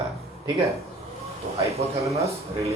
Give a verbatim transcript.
ठीक है। तो हाइपोथैलेमस रिलीज